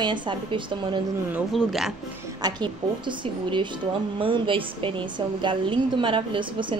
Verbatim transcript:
Sabe que eu estou morando num novo lugar aqui em Porto Seguro e eu estou amando a experiência. É um lugar lindo, maravilhoso. Se você